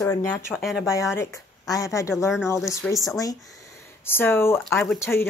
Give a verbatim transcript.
are a natural antibiotic. I have had to learn all this recently. So I would tell you to